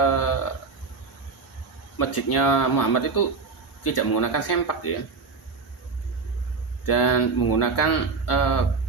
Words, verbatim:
uh, masjidnya Muhammad itu tidak menggunakan sempak ya, dan menggunakan uh,